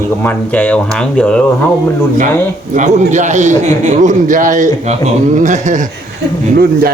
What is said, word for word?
ก็มันใจเอาหางเดียวแล้วเฮามันรุ่นใหญ่รุ่นใหญ่รุ่นใหญ่รุ่นใหญ่